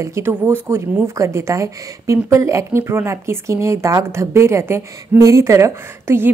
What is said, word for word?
की, तो वो उसको रिमूव कर देता है। पिंपल, एक्नी प्रोन आपकी स्किन है, दाग धब्बे रहते हैं मेरी तरह, तो ये